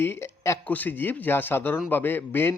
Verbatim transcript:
এক কোষী জীব যা সাধারণভাবে বেন